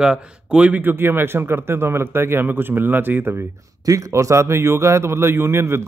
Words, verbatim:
कोई भी, क्योंकि हम एक्शन करते हैं तो हमें लगता है कि हमें कुछ मिलना चाहिए तभी, ठीक। और साथ में योगा है तो मतलब यूनियन विद